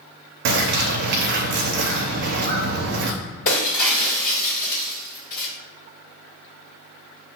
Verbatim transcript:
(no speech)